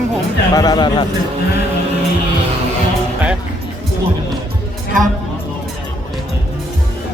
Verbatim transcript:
ผมไปไปไปไปครับ